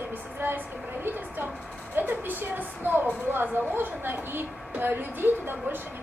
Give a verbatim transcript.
с израильским правительством, эта пещера снова была заложена, и людей туда больше не